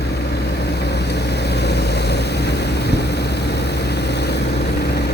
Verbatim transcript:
(no speech)